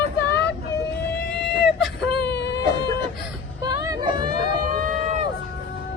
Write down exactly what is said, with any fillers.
Sakit!